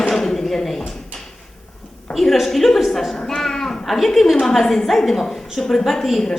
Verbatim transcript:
робити для неї? Іграшки любиш, Саша? Да. А в який ми магазин зайдемо, щоб придбати іграшки?